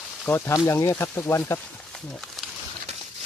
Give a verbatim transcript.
ก็ทำอย่างนี้ครับทุกวันครับ